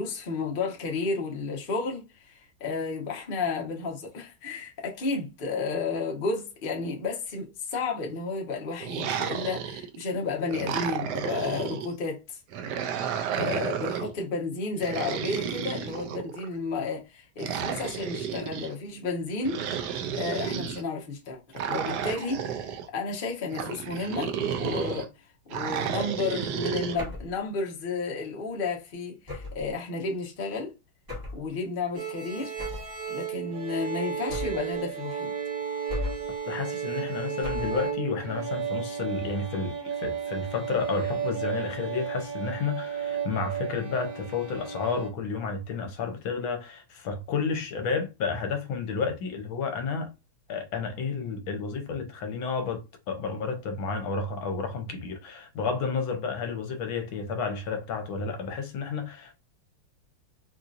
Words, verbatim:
في موضوع الكارير والشغل، آه، يبقى احنا بنهزر. اكيد آه، جزء يعني، بس صعب ان هو يبقى الوحيد، والا مش هنبقى بني ادمين، نبقى روبوتات. آه، بنحط البنزين زي العربية كده، اللي هو البنزين الم- آه، الفلوس عشان نشتغل. لو مفيش بنزين آه، احنا مش هنعرف نشتغل. وبالتالي انا شايفة ان الفلوس مهمة، و ونمبر من النمبرز الاولى في آه، احنا ليه بنشتغل وليه بنعمل كارير، لكن ما ينفعش يبقى الهدف الوحيد. اصل حاسس ان احنا مثلا دلوقتي واحنا مثلا في نص ال... يعني في ال... في في الفتره او الحقبه الزمنيه الاخيره ديت، حاسس ان احنا مع فكره بقى تفاوت الاسعار، وكل يوم عن التاني اسعار بتغلى. فكل الشباب بقى هدفهم دلوقتي اللي هو انا انا ايه ال- الوظيفه اللي تخليني اقبض مرتب معين او رقم او رقم كبير، بغض النظر بقى هل الوظيفه ديت هي تبع للشهاده بتاعته ولا لا. بحس ان احنا